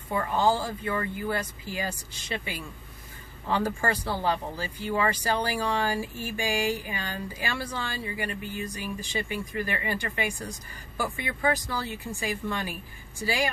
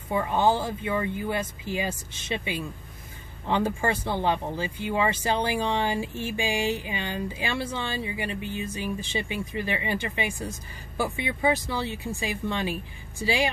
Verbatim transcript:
for all of your U S P S shipping on the personal level. If you are selling on eBay and Amazon, you're going to be using the shipping through their interfaces, but for your personal, you can save money. Today